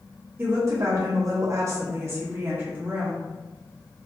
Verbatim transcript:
He looked about him a little absently as he re-entered the room.